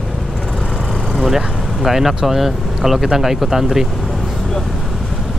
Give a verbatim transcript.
Boleh ya, nggak enak soalnya kalau kita nggak ikut antri.